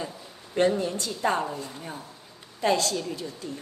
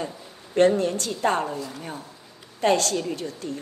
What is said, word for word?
人年纪大了有没有？代谢率就低了。